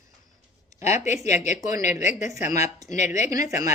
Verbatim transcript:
आप इस यज्ञ को निर्विघ्न समाप्त निर्विघ्न समाप्त